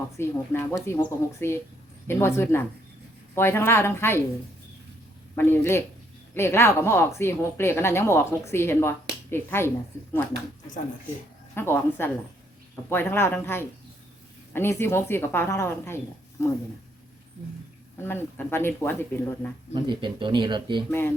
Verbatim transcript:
ออกสี่หกนะว่าสี่หกกับหกสี่เห็นบ่สุดนั่นปล่อยทั้งลาวทั้งไทยมันนี่เลขเลขลาวกับมาออกสี่หกเลขกันนั้นยังมาออกหกสี่เห็นบ่เลขไทยน่ะงวดนั้นสั้นน่ะติทั้งก็ออกสั้นล่ะกับปล่อยทั้งลาวทั้งไทยอันนี้สี่หกสี่กับเปล่าทั้งลาวทั้งไทยน่ะมื้อนี้นะมันมันกันปานนี้ผัวสิเป็นรถนะมันสิเป็นตัวนี้รถติแม่น